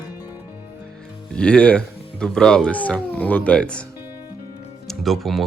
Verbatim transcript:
Є, добралися, молодець. Допомогли.